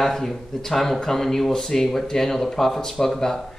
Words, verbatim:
Matthew, the time will come when you will see what Daniel the prophet spoke about.